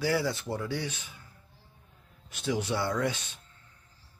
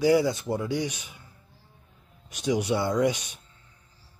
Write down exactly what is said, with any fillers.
there, that's what it is. Still Z R S.